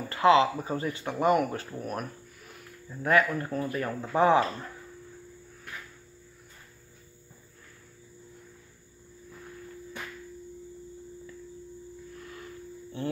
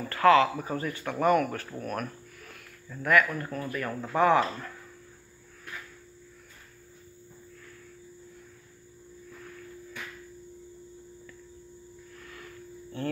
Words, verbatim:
on top because it's the longest one. And that one's going to be on the bottom.